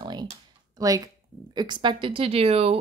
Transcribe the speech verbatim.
Like expected to do